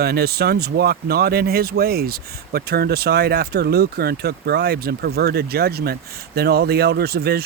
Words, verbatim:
And his sons walked not in his ways, but turned aside after lucre and took bribes and perverted judgment. Then all the elders of Israel